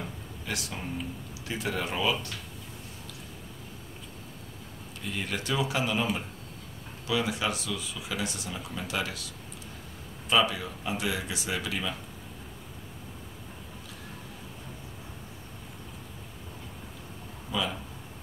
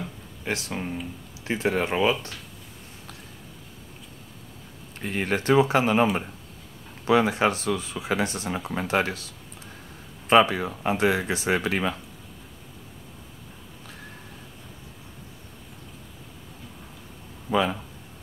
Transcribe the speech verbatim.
es un títere robot y le estoy buscando nombre. Pueden dejar sus sugerencias en los comentarios rápido, antes de que se deprima. Bueno,